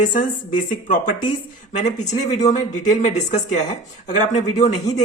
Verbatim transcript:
Basic properties मैंने पिछले video में डिटेल में डिस्कस किया है। अगर आपने वीडियो नहीं